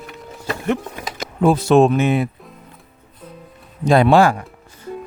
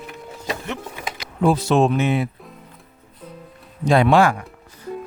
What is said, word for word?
รูปซูมนี่ใหญ่มาก